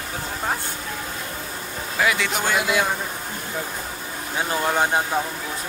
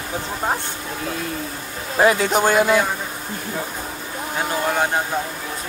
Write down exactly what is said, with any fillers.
Ba't sa taas? Eh, dito mo yan eh. Ano, wala na akong busi.